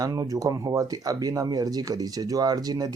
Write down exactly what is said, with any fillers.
જાનનું જોખમ હોવાથી આ બેનામી અરજી કરી છે। જો આ અરજીને